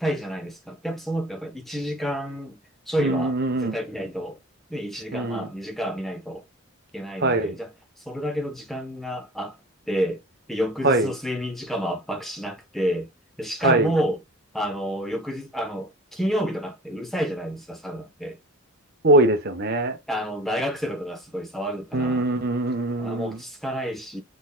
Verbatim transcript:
たいじゃないですか。やっぱそのやっぱいちじかんちょいは絶対見ないと、でいちじかん、まあにじかん見ないといけないので、はい、じゃあそれだけの時間があって、で翌日の睡眠時間も圧迫しなくて、でしかも、はい、あの翌日あの金曜日とかってうるさいじゃないですか、サウナって。多いですよね。あの大学生とかがすごい騒ぐから、もう落ち着かないし、